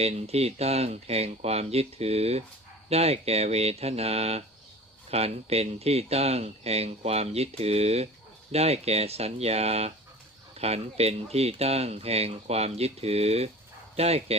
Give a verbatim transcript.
เป็นที่ตั้งแห่งความยึดถือได้แก่เวทนาขันธ์เป็นที่ตั้งแห่งความยึดถือได้แก่สัญญาขันธ์เป็นที่ตั้งแห่งความยึดถือได้แก่